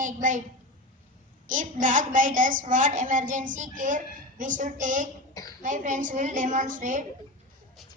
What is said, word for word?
snake bite. If dog bites us, what emergency care we should take? My friends will demonstrate.